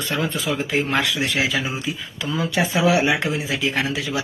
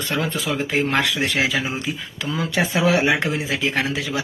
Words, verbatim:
सर्वांचं स्वागत आहे महाराष्ट्र देशा या चॅनलवरती. तर मगच्या सर्व लाडक्या बहिणींसाठी एक आनंदाची बातमी